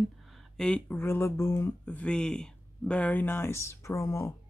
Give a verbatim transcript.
a Rillaboom V. Very nice promo.